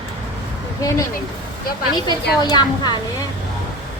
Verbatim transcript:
โอเคหนึ่งอันนี้เป็นโฟยำค่ะเนี่ย